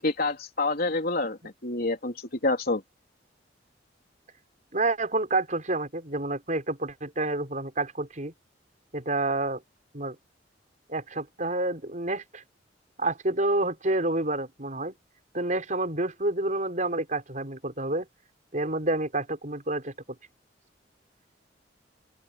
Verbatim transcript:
কি কাজ পাওয়া যায় রেগুলার নাকি এখন ছুটিতে আছো? না, এখন কাজ চলছে আমাকে, যেমন এখন একটা প্রোজেক্টের উপর আমি কাজ করছি। এটা আমার এক সপ্তাহে নেক্সট, আজকে তো হচ্ছে রবিবার মনে হয়। তো নেক্সট আমার বৃহস্পতিবারের মধ্যে আমার এই কাজটা সাবমিট করতে হবে। তো এর মধ্যে আমি এই কাজটা কমপ্লিট করার চেষ্টা করছি।